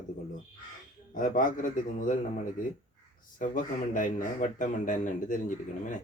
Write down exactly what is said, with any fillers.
பார்த்துக்கொள்வோம். அதை பார்க்குறதுக்கு முதல் நம்மளுக்கு செவ்வகமண்டா என்ன வட்டமண்டா என்னன்னு தெரிஞ்சிருக்கணுமே.